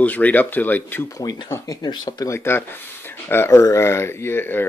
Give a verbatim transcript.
goes right up to like two point nine or something like that, uh, or uh, yeah. Or